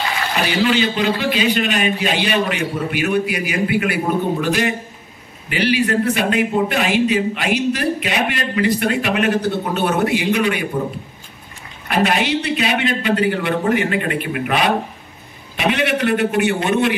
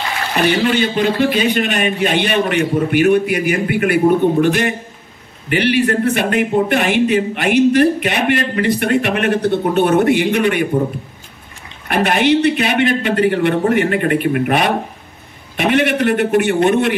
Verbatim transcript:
அது என்னுடைய பொறுப்பு, கேசவநாயகி ஐயாவுடைய பொறுப்பு. இருபத்தி ஐந்து எம்பிக்களை கொடுக்கும் பொழுது டெல்லி சென்று சண்டை போட்டு ஐந்து ஐந்து கேபினெட் மினிஸ்டரை தமிழகத்துக்கு கொண்டு வருவது எங்களுடைய பொறுப்பு. அந்த ஐந்து கேபினெட் மந்திரிகள் வரும்பொழுது என்ன கிடைக்கும் என்றால், தமிழகத்தில் இருக்கக்கூடிய ஒருவர்